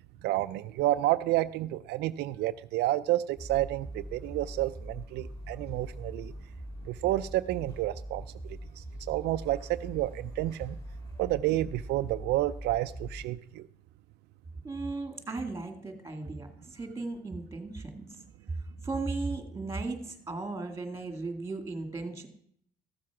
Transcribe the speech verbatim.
Grounding. You are not reacting to anything yet. They are just exciting, preparing yourself mentally and emotionally before stepping into responsibilities. It's almost like setting your intention for the day before the world tries to shape you. Hmm, I like that idea, setting intentions. For me, nights are when I review intention.